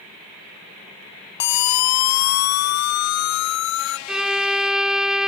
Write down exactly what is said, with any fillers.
(no speech)